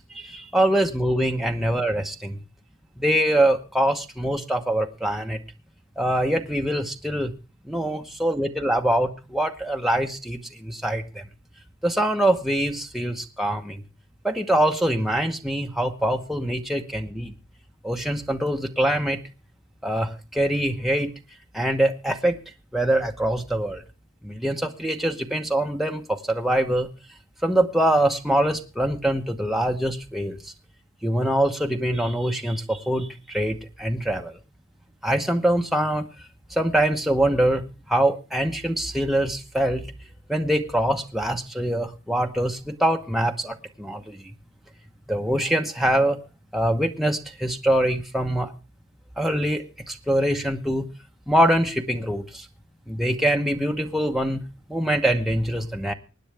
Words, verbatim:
always moving and never resting. They uh, cost most of our planet, uh, yet we will still know so little about what uh, lies deep inside them. The sound of waves feels calming, but it also reminds me how powerful nature can be. Oceans control the climate, uh, carry heat, and uh, affect weather across the world. Millions of creatures depends on them for survival, from the pla- smallest plankton to the largest whales. Humans also depend on oceans for food, trade, and travel. I sometimes found, sometimes wonder how ancient sailors felt when they crossed vast uh, waters without maps or technology. The oceans have uh, witnessed history from uh, early exploration to modern shipping routes. They can be beautiful one moment and dangerous the next.